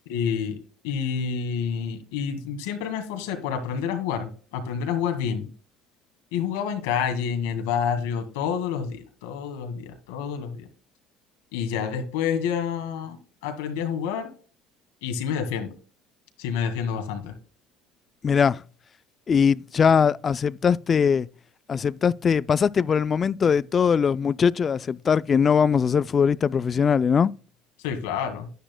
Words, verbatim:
Y, y, y siempre me esforcé por aprender a jugar, aprender a jugar bien. Y jugaba en calle, en el barrio, todos los días, todos los días, todos los días. Y ya después ya aprendí a jugar y sí me defiendo. Sí me defiendo bastante. Mirá, y ya aceptaste, aceptaste, pasaste por el momento de todos los muchachos de aceptar que no vamos a ser futbolistas profesionales, ¿no? Sí, claro.